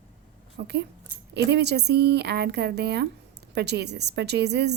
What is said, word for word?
Okay, ਇਹਦੇ ਵਿੱਚ ਅਸੀਂ ਐਡ ਕਰਦੇ ਹਾਂ ਪਰਚੇਜ਼ਸ। ਪਰਚੇਜ਼ਸ